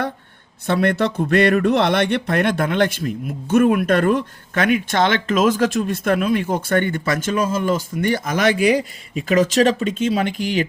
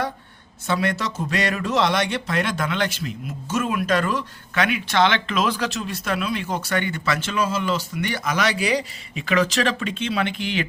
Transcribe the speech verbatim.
సమేత కుబేరుడు, అలాగే పైన ధనలక్ష్మి ముగ్గురు ఉంటారు. కానీ చాలా క్లోజ్గా చూపిస్తాను మీకు ఒకసారి. ఇది పంచలోహంలో వస్తుంది. అలాగే ఇక్కడ వచ్చేటప్పటికి మనకి